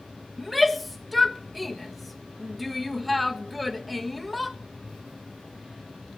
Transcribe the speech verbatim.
Mister Penis, do you have good aim?